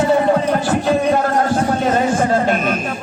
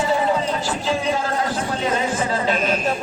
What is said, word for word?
లక్ష్మీ గారు నర్సపల్లి రైస్ అండి.